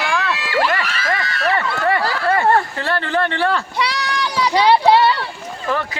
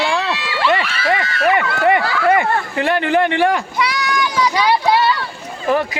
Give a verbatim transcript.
Nula, nula, nula. Okay.